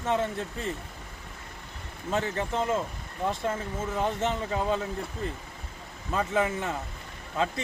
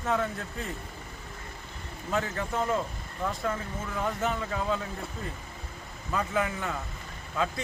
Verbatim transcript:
ఉన్నారని చెప్పి మరి గతంలో రాష్ట్రానికి మూడు రాజధానులు కావాలని చెప్పి మాట్లాడిన పార్టీ